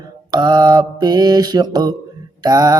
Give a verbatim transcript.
qaaf bee shaqo taa